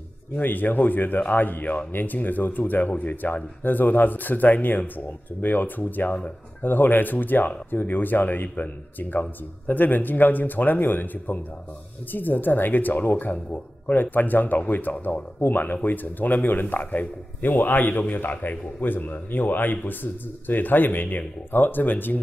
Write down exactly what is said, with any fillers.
因为以前后学的阿姨啊，年轻的时候住在后学家里，那时候她是吃斋念佛，准备要出家呢。但是后来出嫁了，就留下了一本《金刚经》。但这本《金刚经》从来没有人去碰它啊！记者在哪一个角落看过，后来翻箱倒柜找到了，布满了灰尘，从来没有人打开过，连我阿姨都没有打开过。为什么呢？因为我阿姨不识字，所以她也没念过。好，这本经